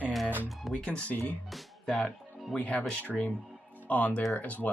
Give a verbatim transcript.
and we can see that we have a stream on there as well.